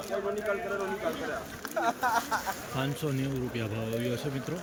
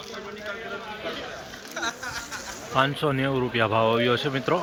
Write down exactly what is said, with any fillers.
પાંચસો નેવું રૂપિયા ભાવ આવ્યો છે મિત્રો.